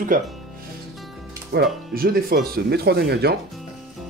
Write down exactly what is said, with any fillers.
En tout cas, voilà, je défausse mes trois ingrédients.